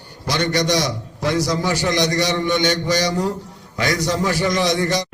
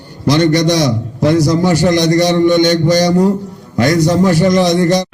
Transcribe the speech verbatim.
మనం గత పది సంవత్సరాలు అధికారంలో లేకపోయాము, ఐదు సంవత్సరాలు అధికారం